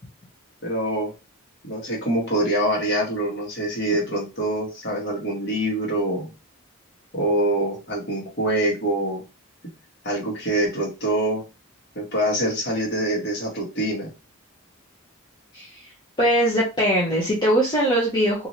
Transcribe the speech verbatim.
pero no sé cómo podría variarlo, no sé si de pronto sabes algún libro o algún juego, algo que de pronto me pueda hacer salir de, de esa rutina. Pues depende, si te gustan los videojuegos.